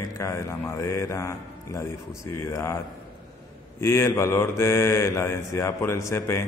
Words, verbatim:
de la madera, la difusividad y el valor de la densidad por el C P